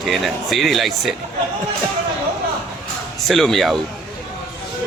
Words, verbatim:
ခင်းနဲ့ဈေးတွေလိုက်စစ်စစ်လို့မရဘူး